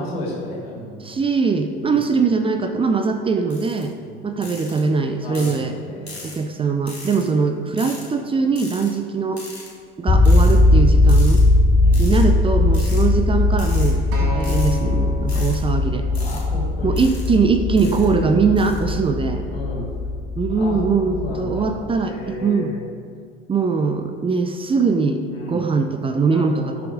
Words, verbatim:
そうですよね。し、まあ、ムスリムじゃない方、まあ、混ざっているので、まあ、食べる食べないそれぞれお客さんはでもそのフライト中に断食のが終わるっていう時間になるともうその時間からもう大変ですね。もうなんか大騒ぎでもう一気に一気にコールがみんな押すので、うん、もう終わったら、うん、もうねすぐにご飯とか飲み物とか